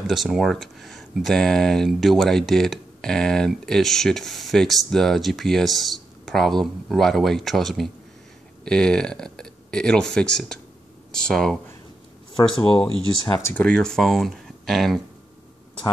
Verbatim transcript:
If it doesn't work, then do what I did and it should fix the G P S problem right away. Trust me, it, it'll fix it. So first of all, you just have to go to your phone and